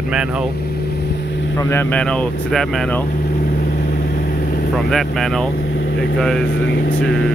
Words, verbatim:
manhole, from that manhole to that manhole, from that manhole it goes into